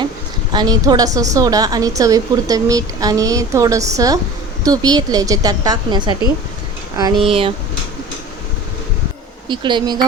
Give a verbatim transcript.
आणि थोडासा सोडा आणि चवीपुरतं मीठ आणि थोडंसं तूप घेतलं आहे जे त्यात टाकण्यासाठी. आणि इकडे मी